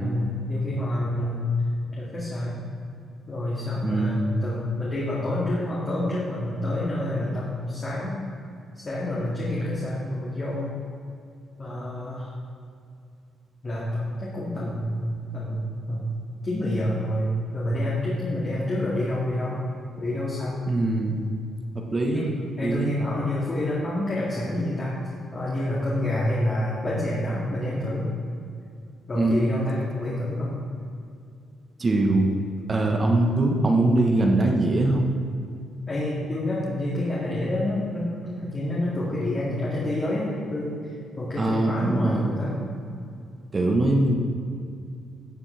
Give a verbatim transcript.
Nhiều khi mà, ừm, ở khách sạn, rồi xong là Ừm. từ mình đi vào tối hôm trước, đúng hông? Tối hôm trước là mình tới nơi là tầm sáng, sáng rồi mình check-in khách sạn rồi mình vô, ờ, là tầm chắc cũng tầm tầm tầm chín mười giờ rồi, rồi mình đi ăn trước, chắc mình đi ăn trước rồi đi đâu đi đâu, rồi đi đâu sau. Ừm, hợp lý, Ê, hợp ê, tôi lý. nghe bảo hình như Phú Yên nó có mấy cái đặc sản gì vậy ta? Ờ, như là cơm gà hay là bánh xèo đó, mình đi ăn thử. Rồi chiều đi đâu ta? Ông nghĩ thử coi. Chiều, ờ, ông bước ông muốn đi gành đá dĩa không? Ê, vui á, hình như cái ngành đĩa đó nó, nó hình như nó, nó thuộc cái địa danh gì đó trên thế giới á. Ừ. Rồi kêu tôi đi Ờ, bãi đúng luôn mà rồi, thuộc ta. kiểu nó giống như